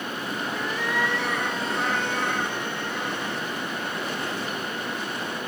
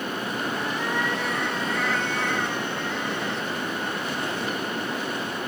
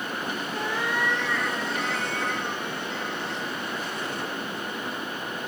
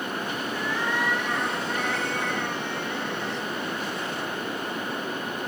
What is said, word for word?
(no speech)